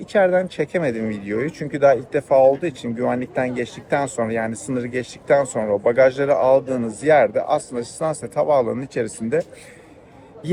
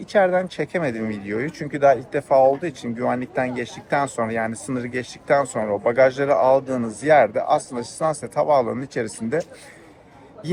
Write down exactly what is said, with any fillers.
İçeriden çekemedim videoyu çünkü daha ilk defa olduğu için güvenlikten geçtikten sonra, yani sınırı geçtikten sonra o bagajları aldığınız yerde aslında Stansted Havaalanı'nın içerisinde